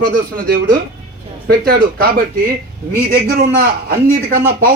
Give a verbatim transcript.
ప్రదర్శన దేవుడు పెట్టాడు. కాబట్టి మీ దగ్గర ఉన్న అన్నిటికన్నా